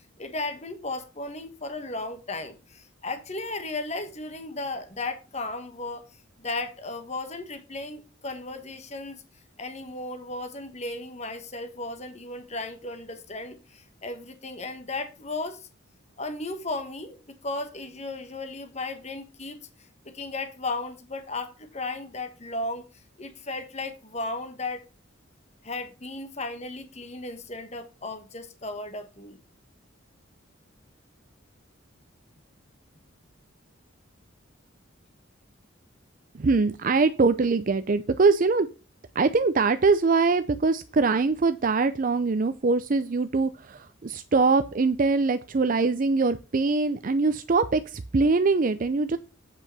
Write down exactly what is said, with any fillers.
It had been postponing for a long time. Actually, I realized during the that calm wa- that uh, wasn't replaying conversations anymore, wasn't blaming myself, wasn't even trying to understand everything, and that was a new for me because usu- usually my brain keeps picking at wounds, but after crying that long, it felt like wound that had been finally cleaned instead of, of just covered up me. Hmm, I totally get it because you know, I think that is why, because crying for that long, you know, forces you to stop intellectualizing your pain and you stop explaining it and you just